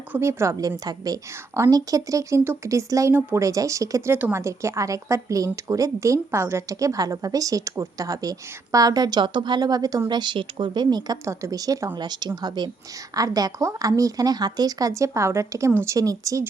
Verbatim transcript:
খুবই প্রবলেম থাকবে। অনেক ক্ষেত্রে কিন্তু ক্রিজ লাইনও পড়ে যায়, সেক্ষেত্রে তোমাদেরকে আরেকবার ব্লেন্ড করে দেন পাউডারটাকে ভালোভাবে সেট করতে হবে। পাউডার যত ভালোভাবে তোমরা সেট করবে মেকআপ তত বেশি লং লাস্টিং হবে। আর দেখো আমি এখানে হাতের কাজে পাউডারটাকে মুছে নিচ্ছি।